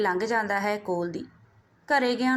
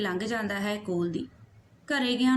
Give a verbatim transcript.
ਲੰਘ ਜਾਂਦਾ ਹੈ ਕੋਲ ਦੀ। ਘਰੇ ਗਿਆ